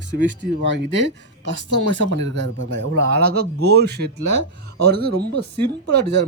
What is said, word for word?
வேஷ்டி வாங்கிட்டு கஸ்டமைஸாக பண்ணியிருக்காரு பாருங்க, எவ்வளோ அழகாக கோல்ட் ஷேட்டில் அவர் வந்து ரொம்ப சிம்பிளாக டிசைன்